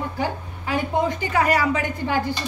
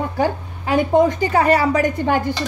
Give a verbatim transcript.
भाकर आणि पौष्टिक आहे आंबाड्याची भाजी सुद्धा.